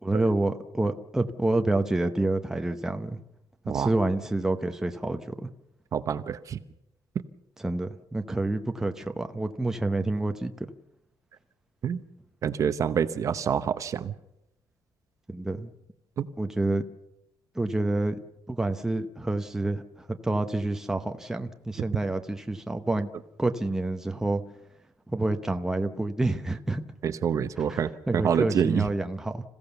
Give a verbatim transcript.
我那个我我二我二表姐的第二胎就是这样的，她吃哇，完一次之后可以睡超久了，超棒的。真的，那可遇不可求啊！我目前没听过几个，感觉上辈子要烧好香。真的，我觉得我觉得不管是何时都要继续烧好香，你现在也要继续烧，不然过几年之后会不会长歪又不一定。没错没错，很很那个个性好的建议。要养好。